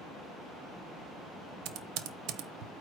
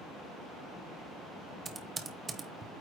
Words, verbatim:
(no speech)